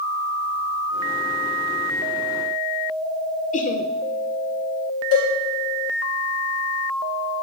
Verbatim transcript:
(no speech)